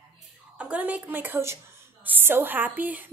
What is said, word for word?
I'm gonna make my coach so happy